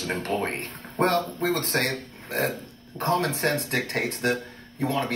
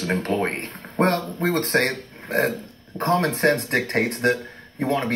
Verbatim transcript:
an employee? Well, we would say uh, common sense dictates that you want to be